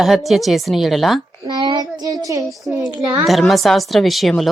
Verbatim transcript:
నరహత్య చేసిన యెడల ధర్మశాస్త్ర విషయములో